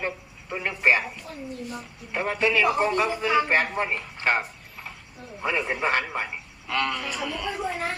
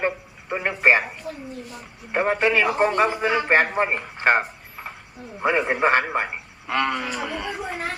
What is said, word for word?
ตัวหนึ่งแปดแต่ว่าตัวนี้มันกองกับตัวหนึ่งแปดมั้งนี่ครับมันเหลือขึ้นมาหันมานี่อืม